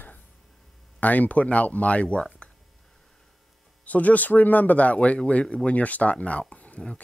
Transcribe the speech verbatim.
I'm putting out my work. So just remember that when you're starting out. Okay.